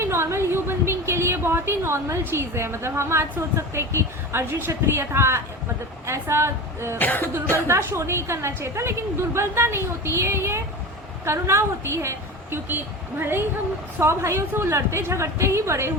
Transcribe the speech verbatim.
Normal human being के लिए बहुत ही नॉर्मल चीज है। मतलब हम आज सोच सकते हैं कि अर्जुन क्षत्रिय था, मतलब ऐसा तो दुर्बलता शो नहीं करना चाहिए था, लेकिन दुर्बलता नहीं होती है, ये करुणा होती है। क्योंकि भले ही हम सौ भाइयों से वो लड़ते झगड़ते ही बड़े